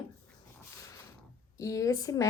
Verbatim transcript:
E esse